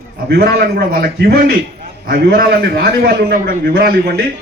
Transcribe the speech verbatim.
ఆ వివరాలను కూడా వాళ్ళకి ఇవ్వండి. ఆ వివరాలన్నీ రాని వాళ్ళు ఉన్నా కూడా వివరాలు ఇవ్వండి.